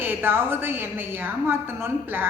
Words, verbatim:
ஏதாவது என்னை ஏமாத்தணும்னு பிளான்